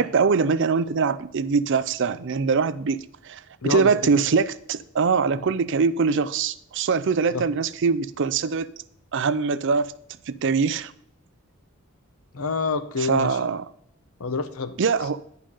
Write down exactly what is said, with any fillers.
بحب قوي لما اجي انا وانت نلعب الفي درافت ده، لان الواحد بي بتبدا بقى ترفلكت اه على كل كارير كل شخص، خصوصا ألفين وثلاثة من ناس كتير بتكونسيدرت اهم درافت في التاريخ. اه اوكي ف... ماشي. هو درافت حب. يا هو